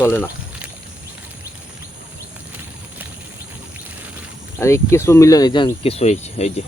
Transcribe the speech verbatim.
চলে না। আর এই কিছু মিলে এই যে কিছু এই যে